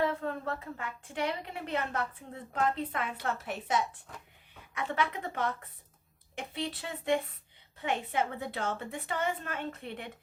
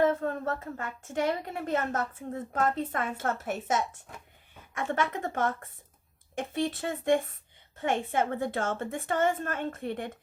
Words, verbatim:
Hello everyone, welcome back. Today we're going to be unboxing this Barbie Science Lab playset. At the back of the box, it features this playset with a doll, but this doll is not included.